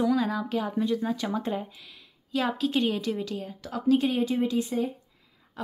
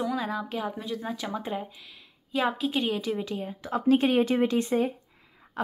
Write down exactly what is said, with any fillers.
Stone है ना आपके हाथ में जो इतना चमक रहा है, ये आपकी क्रिएटिविटी है। तो अपनी क्रिएटिविटी से